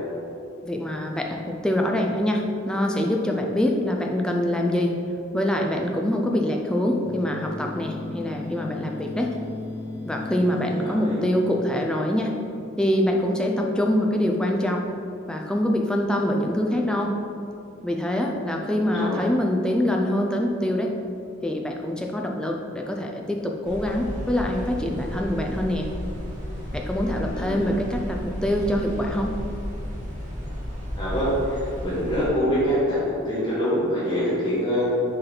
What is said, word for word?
Việc mà bạn đặt mục tiêu rõ ràng đó nha, nó sẽ giúp cho bạn biết là bạn cần làm gì, với lại bạn cũng không có bị lạc hướng khi mà học tập nè, hay là khi mà bạn làm việc đấy. Và khi mà bạn có mục tiêu cụ thể rồi nha, thì bạn cũng sẽ tập trung vào cái điều quan trọng và không có bị phân tâm vào những thứ khác đâu. Vì thế là khi mà thấy mình tiến gần hơn tới mục tiêu đấy, thì bạn cũng sẽ có động lực để có thể tiếp tục cố gắng với lại phát triển bản thân của bạn hơn nè. Bạn có muốn thảo luận thêm về cái cách đặt mục tiêu cho hiệu quả không? À vâng, mình rất muốn biết cách đặt mục tiêu cho đúng và dễ thực hiện hơn.